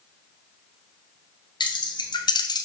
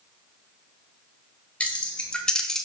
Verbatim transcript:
(no speech)